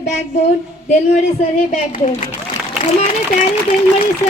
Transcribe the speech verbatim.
Backbone Dilmani sir है backbone. हमारे प्यारे Dilmani sir